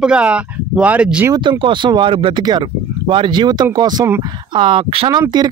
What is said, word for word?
గొప్పగా వారి జీవితం కోసం వారు బ్రతికారు. వారి జీవితం కోసం క్షణం తీరిక